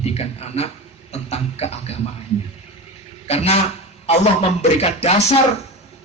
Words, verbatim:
mendidikan anak tentang keagamaannya. Karena Allah memberikan dasar